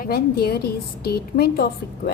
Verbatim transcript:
When there is statement of equality